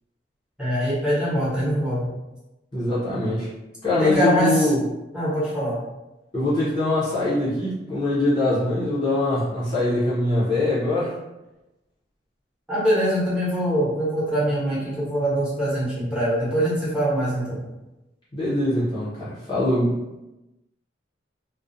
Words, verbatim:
É, aí perde a moto, aí não volta. Exatamente. Cara, Ei, mas cara, eu mas. vou, Ah, pode falar. eu vou ter que dar uma saída aqui, como é Dia das Mães, vou dar uma, uma saída com a minha véia agora. Ah, beleza, eu também vou, vou encontrar minha mãe aqui, que eu vou lá dar uns presentinhos pra ela. Depois a gente se fala mais então. Beleza, então, cara. Falou.